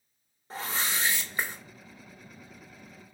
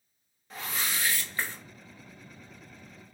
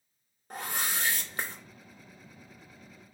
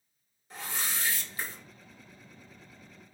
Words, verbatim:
(no speech)